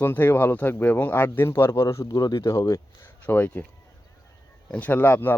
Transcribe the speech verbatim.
তখন থেকে ভালো থাকবে এবং আট দিন পর পর ওষুধগুলো দিতে হবে সবাইকে ইনশাল্লাহ। আপনার